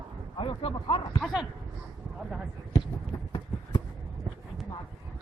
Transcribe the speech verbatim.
ايوه كده بتحرك حسن.